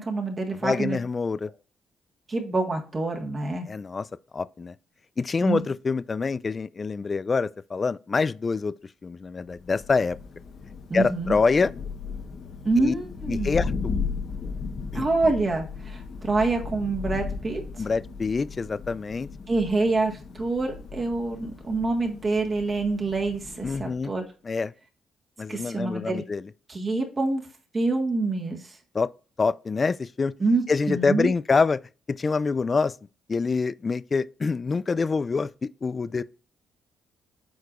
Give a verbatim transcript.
que é o nome dele? Wagner Wagner Moura. Que bom ator, né. É, nossa, top, né. E tinha um Hum. outro filme também que a gen eu lembrei agora, você falando, mais dois outros filmes, na verdade, dessa época, que era Uhum. Troia e e Rei Hum. Arthur. Olha, Troia com Brad Com Pitt? Brad Pitt, exatamente. E Rei Arthur, eu o nome dele, ele é inglês, esse Uhum. ator. É, mas eu não Esqueci o lembro nome o nome dele. dele. Que bom filmes. To top, né, esses filmes. E a gente até Uhum. brincava que tinha um amigo nosso, que ele meio que nunca devolveu a fi o o D